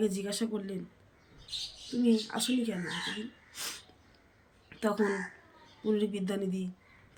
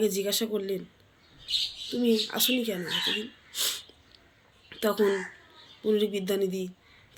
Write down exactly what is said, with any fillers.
জিজ্ঞাসা করলেন, তুমি আসনি কেন এতদিন? তখন পুণ্ডরিক বিদ্যানিধি